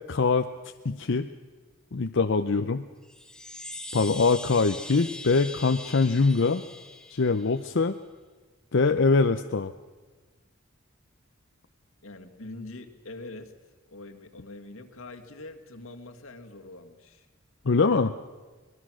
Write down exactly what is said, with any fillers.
K iki. Bunu ilk defa diyorum. Pardon, A K iki, B Kanchenjunga, C Lhotse, D Everest Dağı. Yani birinci Everest, ona eminim. K iki de tırmanması en zor olanmış. Öyle mi?